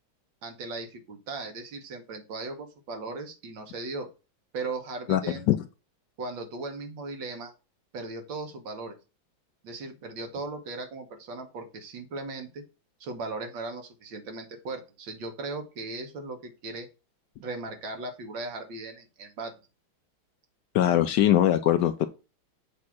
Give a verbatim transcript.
ante la dificultad, es decir, se enfrentó a ello con sus valores y no se dio. Pero Harvey Dent, cuando tuvo el mismo dilema, perdió todos sus valores. Es decir, perdió todo lo que era como persona porque simplemente sus valores no eran lo suficientemente fuertes. Entonces yo creo que eso es lo que quiere remarcar la figura de Harvey Dent en, en Batman. Claro, sí, no, de acuerdo.